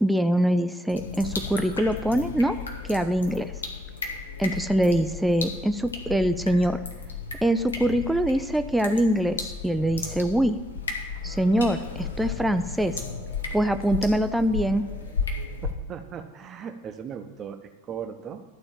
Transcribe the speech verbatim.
viene uno y dice, en su currículo pone, ¿no?, que habla inglés. Entonces le dice en su, el señor, en su currículo dice que habla inglés. Y él le dice, oui, señor, esto es francés, pues apúntemelo también. Eso me gustó, es corto.